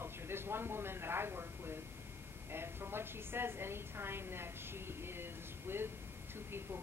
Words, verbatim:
culture. There's one woman that I work with, and from what she says, anytime that she is with two people